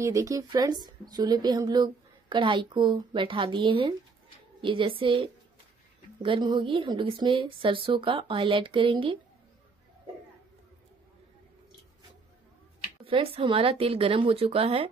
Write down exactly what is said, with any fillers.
ये देखिए फ्रेंड्स, चूल्हे पे हम लोग कढ़ाई को बैठा दिए हैं। ये जैसे गर्म होगी हम लोग इसमें सरसों का ऑयल ऐड करेंगे। फ्रेंड्स, हमारा तेल गर्म हो चुका है।